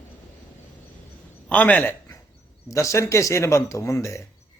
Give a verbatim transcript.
ಆಮೇಲೆ ದರ್ಶನ್ ಕೇಸ್ ಏನು ಬಂತು ಮುಂದೆ?